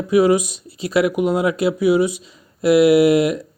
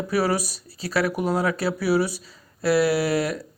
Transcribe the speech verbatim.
yapıyoruz. iki kare kullanarak yapıyoruz. Ee,